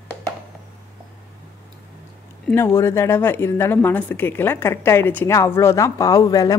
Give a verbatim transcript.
இன்னும் ஒரு தடவை இருந்தாலும் மனசு கேட்கல. கரெக்டாக ஆகிடுச்சிங்க. அவ்வளோதான், பாவு வேலை